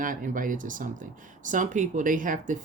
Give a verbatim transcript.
not invited to something. Some people, they have to